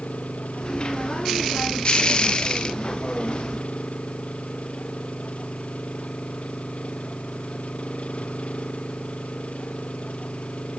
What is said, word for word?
(no speech)